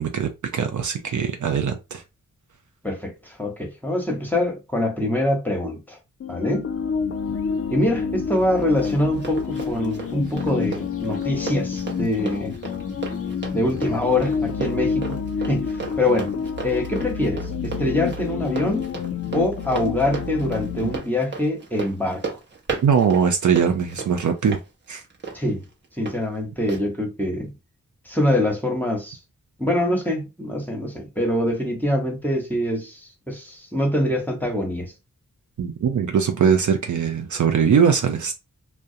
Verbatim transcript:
me quedé picado, así que adelante. Perfecto, ok. Vamos a empezar con la primera pregunta, ¿vale? Y mira, esto va relacionado un poco con un poco de noticias de, de última hora aquí en México. Pero bueno, eh, ¿qué prefieres? ¿Estrellarte en un avión o ahogarte durante un viaje en barco? No, estrellarme es más rápido. Sí, sinceramente yo creo que es una de las formas, bueno, no sé, no sé, no sé, pero definitivamente sí es, es no tendrías tanta agonía. Uh, Incluso puede ser que sobrevivas al, es-